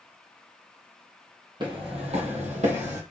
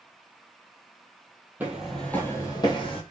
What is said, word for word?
(no speech)